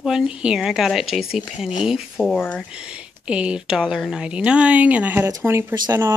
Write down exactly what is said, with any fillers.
one here I got at JCPenney for a dollar ninety-nine, and I had a twenty percent off.